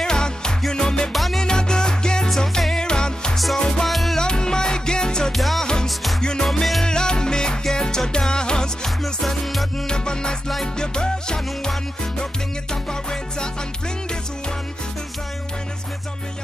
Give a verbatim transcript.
Aaron. You know me born in a the ghetto Aaron. So I love my ghetto dance. You know me love me ghetto dance. Me say nothing ever nice like the version one. No fling it operator and fling this one. Cause I when it's me